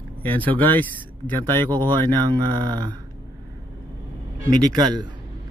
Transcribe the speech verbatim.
Ayan, so guys, dyan tayo kukuha ng uh, medical.